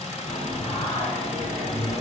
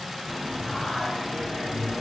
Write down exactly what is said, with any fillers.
(no speech)